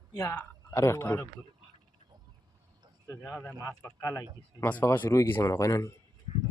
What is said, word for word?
या अरे तो जगह माছ पक्का लागिছে মাছ পাওয়া শুরু হয়ে গেছে মনে হয় না